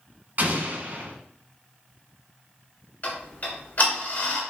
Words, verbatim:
(no speech)